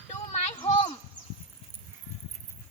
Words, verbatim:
to my home.